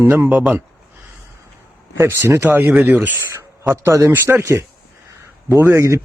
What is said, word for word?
annem, baban. Hepsini takip ediyoruz. Hatta demişler ki Bolu'ya gidip